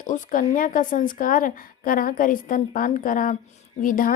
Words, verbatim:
उस कन्या का संस्कार कराकर स्तनपान करा। विधान